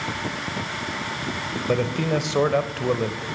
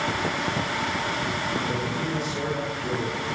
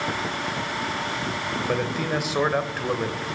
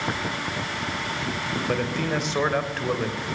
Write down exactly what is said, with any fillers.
But Athena soared up to a limit.